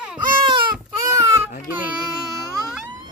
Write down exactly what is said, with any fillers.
Nah, gini gini.